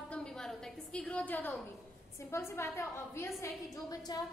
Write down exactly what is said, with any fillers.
कम बीमार होता है, किसकी ग्रोथ ज्यादा होगी। सिंपल सी बात है, ऑब्वियस है कि जो बच्चा